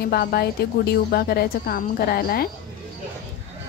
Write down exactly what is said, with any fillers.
बाबा आहे ते गुढी उभा करायचं काम करायला आहे.